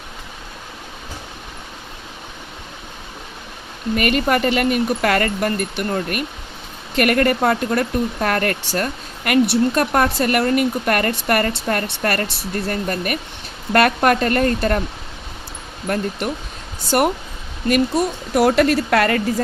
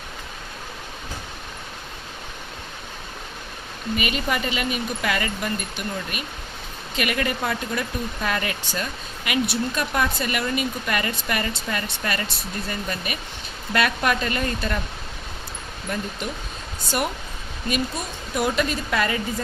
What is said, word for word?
ಮೇಲಿ part ಎಲ್ಲ ನಿಮಗೂ parrot ಬಂದಿತ್ತು ನೋಡ್ರಿ, ಕೆಳಗಡೆ ಪಾರ್ಟ್ ಕೂಡ two parrots and jhumka parts ಎಲ್ಲವೂ ನಿಮಗೂ parrots parrots parrots parrots design ಬಂದೆ. ಬ್ಯಾಕ್ ಪಾರ್ಟ್ ಎಲ್ಲ ಈ ಥರ ಬಂದಿತ್ತು. ಸೊ ನಿಮಗೂ ಟೋಟಲ್ ಇದು ಪ್ಯಾರೆಟ್ ಡಿಸೈನ್